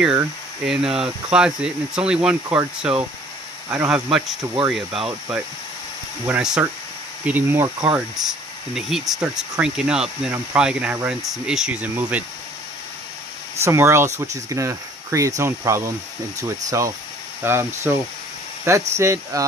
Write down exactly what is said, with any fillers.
here in a closet, and it's only one quart, so I don't have much to worry about. But when I start getting more cards and the heat starts cranking up, then I'm probably gonna have run into some issues and move it somewhere else, which is gonna create its own problem into itself. Um, so that's it. Uh,